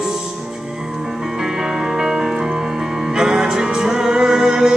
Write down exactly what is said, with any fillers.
disappear. Magic turning.